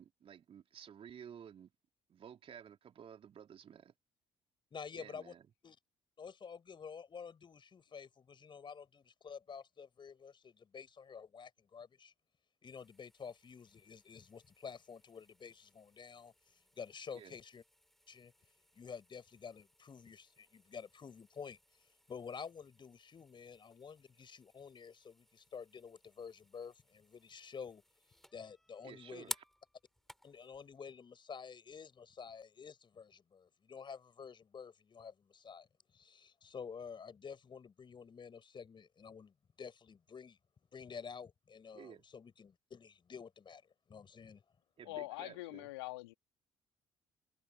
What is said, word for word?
like Surreal and Vocab and a couple other brothers, man. Nah, yeah, yeah but I want to do, no, it's all good. But what I don't do is shoot Faithful, because, you know, I don't do this Clubhouse stuff very much. The debates on here are whack and garbage. You know, Debate Talk for You is, is, is what's the platform to where the debates is going down. You got to showcase yeah. your you have definitely got to prove your you got to prove your point. But what I want to do with you, man, I wanted to get you on there so we can start dealing with the virgin birth and really show that the only yeah, sure. way that, the only way the Messiah is Messiah is the virgin birth. You don't have a virgin birth, and you don't have a Messiah. So uh, I definitely want to bring you on the Man Up segment, and I want to definitely bring bring that out, and um, yeah. so we can really deal with the matter. You know what I'm saying? Yeah, well, I agree with Mariology.